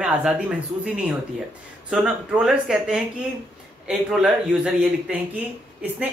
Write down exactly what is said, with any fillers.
आजादी महसूस ही नहीं होती है। सो so, ट्रोलर्स कहते हैं कि एक ट्रोलर यूजर ये लिखते हैं कि इसने